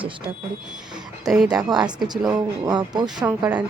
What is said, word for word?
চেষ্টা করি। তো এই দেখো আজকে ছিল পৌষ সংক্রান্তি।